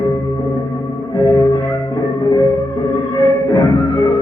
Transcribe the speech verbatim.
(no speech)